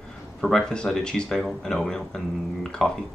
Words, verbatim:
For breakfast, I did cheese bagel and oatmeal and coffee.